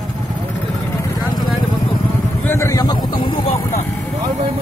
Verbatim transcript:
అమ్మ కొత్త ముందుకు పోకుండా